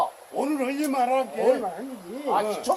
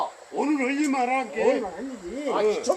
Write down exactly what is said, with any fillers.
오늘 얼리 말할게. 오늘 아니지. 아,